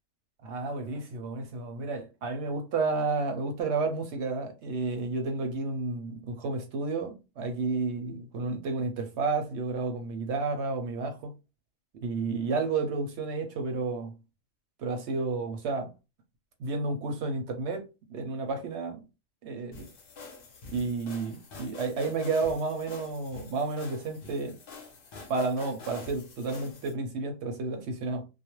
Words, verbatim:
Ah, buenísimo, buenísimo. Mira, a mí me gusta, me gusta grabar música. Eh, yo tengo aquí un, un home studio. Aquí con un- tengo una interfaz. Yo grabo con mi guitarra o mi bajo. Y, y algo de producción he hecho, pero, pero ha sido, o sea, viendo un curso en internet, en una página. eh, y y ahí, ahí me ha quedado más o menos, más o menos decente para no, para ser totalmente principiante, para ser aficionado.